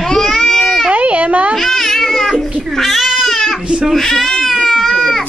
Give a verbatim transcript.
Hey, Emma. He's so shy.